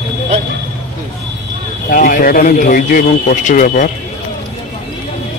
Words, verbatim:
এই খেলাটা অনেক ধৈর্য এবং কষ্টের ব্যাপার।